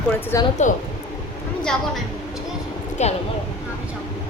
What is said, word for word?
করেছে জানো তো? আমি যাব না। ঠিক আছে? কেন বলো? আমি যাব না।